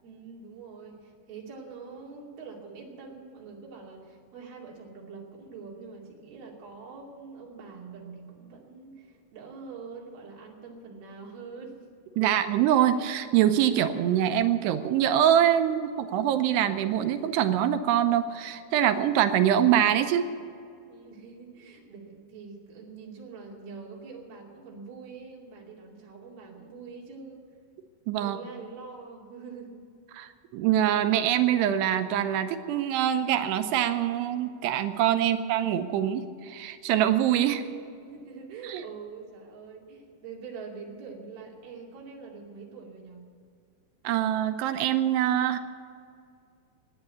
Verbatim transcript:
Ừm, đúng rồi. Thế cho nó tức là cũng yên tâm, mọi người cứ bảo là thôi hai vợ chồng độc lập cũng được, nhưng mà chị nghĩ là có ông bà ở gần thì cũng vẫn đỡ hơn, gọi là an tâm phần nào hơn. Dạ đúng rồi. Nhiều khi kiểu nhà em kiểu cũng nhỡ ấy, có hôm đi làm về muộn ấy cũng chẳng đón được con đâu. Thế là cũng toàn phải nhờ ông bà đấy chứ. Ừm, được thì ờ, nhìn chung là nhờ có khi ông bà cũng còn vui ấy, ông bà đi đón cháu ông bà cũng vui ấy chứ, đừng Vâng. la lo. Ờ, mẹ em bây giờ là toàn là thích ờ, gạ nó sang gạ con em sang ngủ cùng ý, cho nó vui ý. Ừ trời ơi, bây bây giờ đến tuổi là em, con em là được mấy tuổi rồi nhở? Ờ, con em ờ,